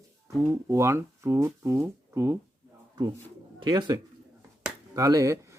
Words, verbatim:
Two one two two two two, ঠিক আছে? তাহলে